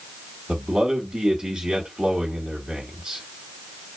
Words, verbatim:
the blood of deities yet flowing in their veins.